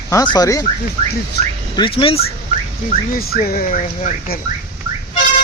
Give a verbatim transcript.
Huh? Sorry? Preach. Preach means? Preach means uh,